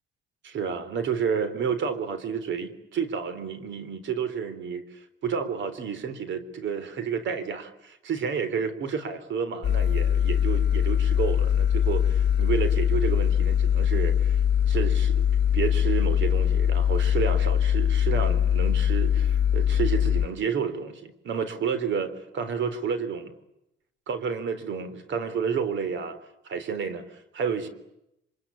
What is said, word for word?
是啊，那就是没有照顾好自己的嘴。最早你你你这都是你不照顾好自己身体的这个这个代价。之前也是胡吃海喝嘛，那也也就也就吃够了。那最后你为了解决这个问题，那只能是是是别吃某些东西，然后适量少吃，适量能吃，呃，吃一些自己能接受的东西。那么除了这个刚才说除了这种高嘌呤的这种刚才说的肉类啊、海鲜类呢，还有一些。